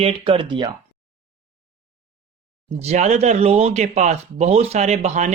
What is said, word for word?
Create कर दिया। ज़्यादातर लोगों के पास बहुत सारे बहाने